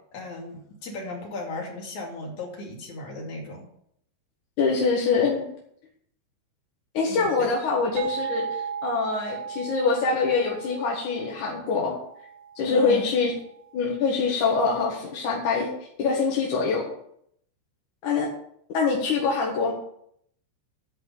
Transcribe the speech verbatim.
嗯，基本上不管玩什么项目都可以一起玩的那种。是是是。哎，像我的话，我就是呃，其实我下个月有计划去韩国，就是会嗯去，嗯，会去首尔和釜山待一个星期左右。啊，那那你去过韩国？